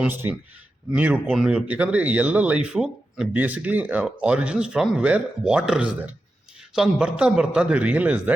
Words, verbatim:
Down stream ನೀರು ಉಟ್ಕೊಂಡು ನೀರು, ಯಾಕಂದರೆ ಎಲ್ಲ life basically origins from where water is there. So ಹಂಗೆ ಬರ್ತಾ ಬರ್ತಾ ದೇ ರಿಯಲೈಸ್ ದಟ್